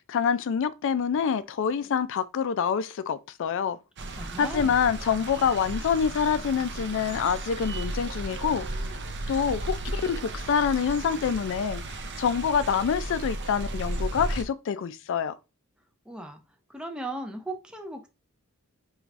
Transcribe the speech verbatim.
강한 중력 때문에 더 이상 밖으로 나올 수가 없어요. 아하. 하지만 정보가 완전히 사라지는지는 아직은 논쟁 중이고, 또 호킹 복사라는 현상 때문에 정보가 남을 수도 있다는 연구가 계속되고 있어요. 우와. 그러면 호킹